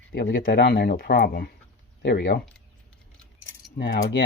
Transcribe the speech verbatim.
be able to get that on there no problem. There we go. Now again,